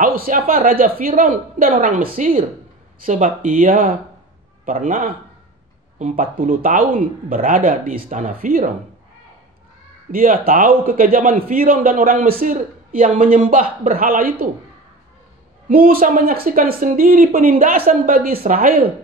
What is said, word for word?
Tahu siapa Raja Firaun dan orang Mesir? Sebab ia pernah empat puluh tahun berada di istana Firaun. Dia tahu kekejaman Firaun dan orang Mesir yang menyembah berhala itu. Musa menyaksikan sendiri penindasan bagi Israel